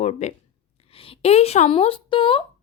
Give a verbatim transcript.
করবে। এই সমস্ত